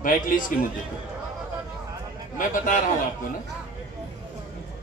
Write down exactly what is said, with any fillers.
Backlist के मुद्दे पे मैं बता रहा हूँ आपको ना।